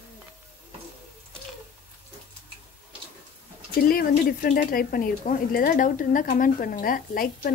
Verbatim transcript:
Chilli வந்து டிஃப்ரெண்ட்டாக try பண்ணியிருக்கோம். இதில் ஏதாவது டவுட் இருந்தால் கமெண்ட் பண்ணுங்கள். லைக் பண்ணுங்கள்.